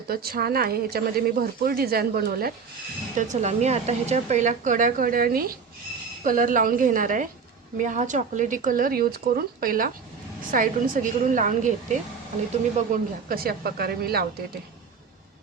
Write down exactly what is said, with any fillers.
तर छान आहे, ह्याच्यामध्ये मी भरपूर डिझाईन बनवले आहेत। तर चला मी आता ह्याच्या पहिल्या कड्या कड्यानी कलर लावून घेणार आहे। मी हा चॉकलेटी कलर यूज करून पहिला साईडून सगळीकडून लावून घेते आणि तुम्ही बघून घ्या कशा प्रकारे मी लावते ते।